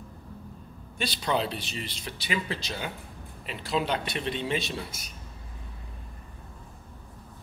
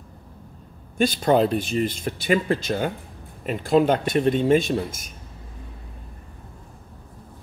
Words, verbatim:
This probe is used for temperature and conductivity measurements.